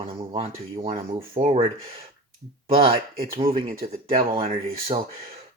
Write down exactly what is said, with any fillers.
want to move on to. You want to move forward, but it's moving into the devil energy. So